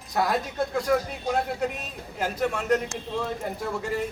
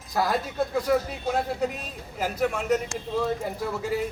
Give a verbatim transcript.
साहजिकच कसं होती कोणाचं तरी यांचं मांडलिकत्व यांचं वगैरे